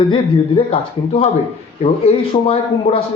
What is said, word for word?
দিয়ে ধীরে ধীরে কাজ কিন্তু হবে। এবং এই সময় কুম্ভ রাশি